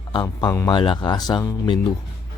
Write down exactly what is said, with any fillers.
ang pangmalakasang menu.